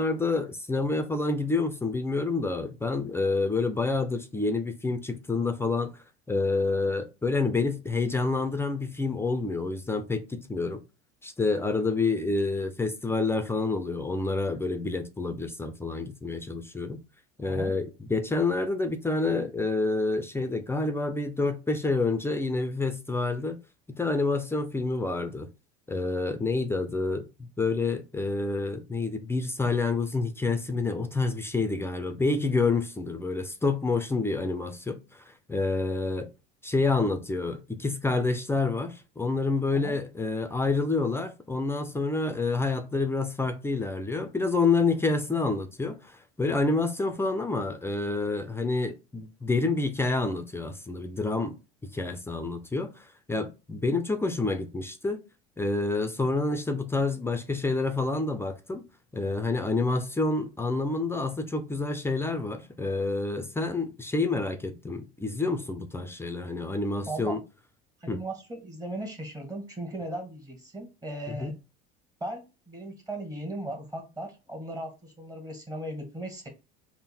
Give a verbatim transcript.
Arada sinemaya falan gidiyor musun bilmiyorum da ben e, böyle bayağıdır yeni bir film çıktığında falan e, böyle hani beni heyecanlandıran bir film olmuyor. O yüzden pek gitmiyorum. İşte arada bir e, festivaller falan oluyor. Onlara böyle bilet bulabilirsem falan gitmeye çalışıyorum. Aha. E, geçenlerde de bir tane e, şeyde galiba bir dört beş ay önce yine bir festivalde bir tane animasyon filmi vardı. E, neydi adı? Böyle e, neydi? Bir salyangozun hikayesi mi ne? O tarz bir şeydi galiba. Belki görmüşsündür böyle stop motion bir animasyon. E, şeyi anlatıyor. İkiz kardeşler var. Onların Aha. böyle e, ayrılıyorlar. Ondan sonra e, hayatları biraz farklı ilerliyor. Biraz onların hikayesini anlatıyor. Böyle animasyon falan ama e, hani derin bir hikaye anlatıyor aslında. Bir dram hikayesi anlatıyor. Ya benim çok hoşuma gitmişti. Ee, sonradan işte bu tarz başka şeylere falan da baktım. Ee, hani animasyon anlamında aslında çok güzel şeyler var. Ee, sen şeyi merak ettim. İzliyor musun bu tarz şeyler? Hani Valla animasyon... Hı, animasyon izlemene şaşırdım. Çünkü neden diyeceksin? hı, hı, Ee, ben benim iki tane yeğenim var, ufaklar. Onları hafta sonları böyle sinemaya götürmeyi seviyorum.